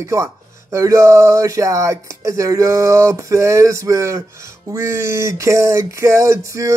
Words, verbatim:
Come on. The shack is a place where we can catch you.